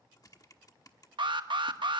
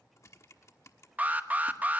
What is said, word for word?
(no speech)